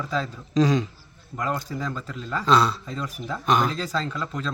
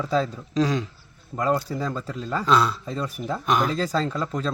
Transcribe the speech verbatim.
ಬರ್ತಾ ಇದ್ರು. ಭಾಳ ವರ್ಷದಿಂದ ಬರ್ತಿರ್ಲಿಲ್ಲ, ಐದು ವರ್ಷದಿಂದ ಬೆಳಿಗ್ಗೆ ಸಾಯಂಕಾಲ ಪೂಜೆ